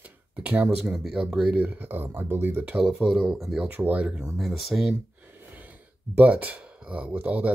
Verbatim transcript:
The camera is going to be upgraded. Um, I believe the telephoto and the ultra wide are going to remain the same. But uh, with all that